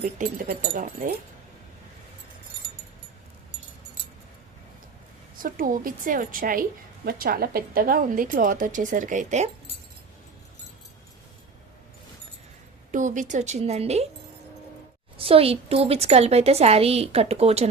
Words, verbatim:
Bit ఇంత పెద్దగా ఉంది. సో టూ బిట్సే వచ్చాయి, బట్ చాలా పెద్దగా ఉంది క్లాత్ వచ్చేసరికి. అయితే టూ బిట్స్ వచ్చిందండి. సో ఈ టూ బిట్స్ కలిపి అయితే శారీ కట్టుకోవచ్చు.